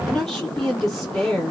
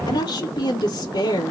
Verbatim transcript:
I should be in despair.